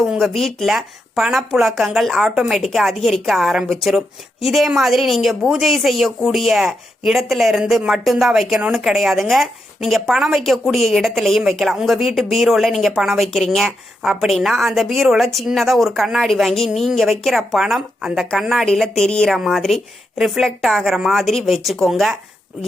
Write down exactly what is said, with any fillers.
உங்கள் வீட்டில் பணப்புழக்கங்கள் ஆட்டோமேட்டிக்காக அதிகரிக்க ஆரம்பிச்சிடும். இதே மாதிரி நீங்கள் பூஜை செய்யக்கூடிய இடத்துல இருந்து மட்டும்தான் வைக்கணும்னு கிடையாதுங்க. நீங்கள் பணம் வைக்கக்கூடிய இடத்துலையும் வைக்கலாம். உங்கள் வீட்டு பீரோவில் நீங்கள் பணம் வைக்கிறீங்க அப்படின்னா அந்த பீரோவில் சின்னதாக ஒரு கண்ணாடி வாங்கி நீங்கள் வைக்கிற பணம் அந்த கண்ணாடியில் தெரிகிற மாதிரி ரிஃப்ளெக்ட் ஆகிற மாதிரி வச்சுக்கோங்க.